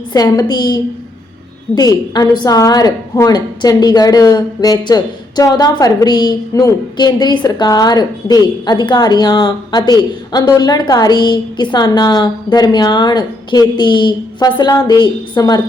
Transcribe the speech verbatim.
ਸਹਿਮਤੀ ਦੇ ਅਨੁਸਾਰ ਹੁਣ ਚੰਡੀਗੜ੍ਹ ਵਿੱਚ ਚੌਦਾਂ ਫਰਵਰੀ ਨੂੰ ਕੇਂਦਰੀ ਸਰਕਾਰ ਦੇ ਅਧਿਕਾਰੀਆਂ ਅਤੇ ਅੰਦੋਲਨਕਾਰੀ ਕਿਸਾਨਾਂ ਦਰਮਿਆਨ ਖੇਤੀ ਫਸਲਾਂ ਦੇ ਸਮਰਥਨ